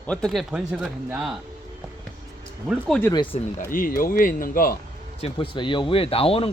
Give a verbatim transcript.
어떻게 번식을 했냐? 물꽂이로 했습니다. 이 요 위에 있는 거 지금 보시면 이 위에 나오는